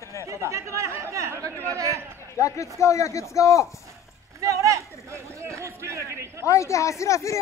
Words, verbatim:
逆使おう逆使おう相手走らせるよ。